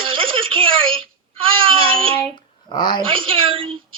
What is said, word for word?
This is Carrie. Hi. Hi. Hi. Hi, Zoom.